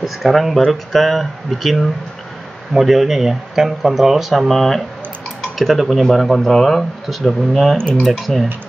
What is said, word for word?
Sekarang baru kita bikin modelnya ya. Kan controller sama kita udah punya barang controller, terus udah punya indeksnya.